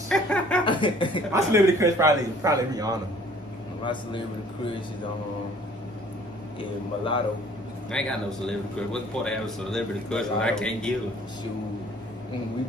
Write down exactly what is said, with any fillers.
My celebrity crush probably probably Rihanna. My celebrity crush is um in Mulatto. I ain't got no celebrity crush. What's the point of having a celebrity crush when I can't give? Shoot. Mm, we